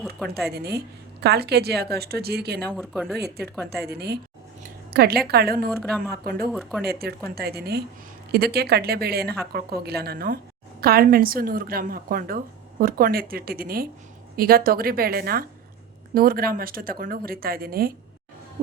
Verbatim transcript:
ಹುರ್ಕೊಳ್ತಾ ಇದ್ದೀನಿ. ಕಾಲು K G ಆಗೋಷ್ಟು ಜೀರಿಗೆನ ಹುರ್ಕೊಂಡು ಎತ್ತಿಟ್ಕೊತಾ ಇದ್ದೀನಿ. ಕಡಲೆಕಾಳು ನೂರು ಗ್ರಾಮ್ ಹಾಕ್ಕೊಂಡು ಹುರ್ಕೊಂಡು ಎತ್ತಿಟ್ಕೊತಾ ಇದ್ದೀನಿ. ಇದಕ್ಕೆ ಕಡಲೆಬೇಳೆಯನ್ನು ಹಾಕ್ಕೊಳಕ್ಕೆ ಹೋಗಿಲ್ಲ ನಾನು. ಕಾಳು ಮೆಣಸು ನೂರು ಗ್ರಾಮ್ ಹಾಕ್ಕೊಂಡು ಹುರ್ಕೊಂಡು ಎತ್ತಿಟ್ಟಿದ್ದೀನಿ. ಈಗ ತೊಗರಿಬೇಳೆನ ನೂರು ಗ್ರಾಮ್ ಅಷ್ಟು ತಗೊಂಡು ಹುರಿತಾ ಇದ್ದೀನಿ.